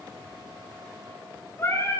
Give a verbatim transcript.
(no speech)